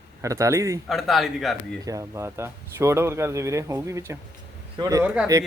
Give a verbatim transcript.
ਅੜਤਾਲੀ ਦੀ ਅੜਤਾਲੀ ਦੀ ਕਰ ਦਈਏ। ਕੀ ਬਾਤ ਆ। ਛੋਟ ਹੋਰ ਕਰ ਦਿਓ ਵੀਰੇ, ਹੋਊਗੀ ਵਿੱਚ ਛੋਟ ਹੋਰ ਕਰ ਦਈਏ।